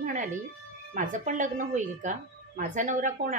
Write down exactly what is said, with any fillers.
म्हणाली, माझं पण लग्न होईल का? माझा नवरा कोण